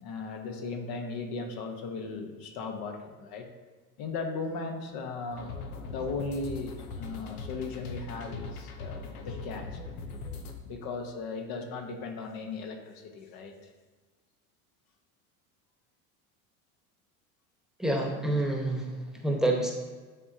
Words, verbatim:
Uh, at the same time, A T Ms also will stop working, right? In that moments, uh, the only uh, solution we have is uh, the cash, because uh, it does not depend on any electricity, right? Yeah, mm, that's